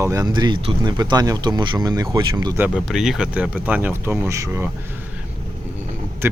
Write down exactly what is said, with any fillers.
Але, Андрій, тут не питання в тому, що ми не хочемо до тебе приїхати, а питання в тому, що